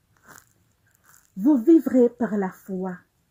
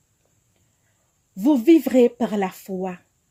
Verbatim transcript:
Vous vivrez par la foi.